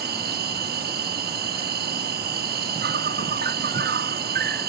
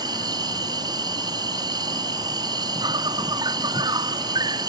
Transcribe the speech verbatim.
(no speech)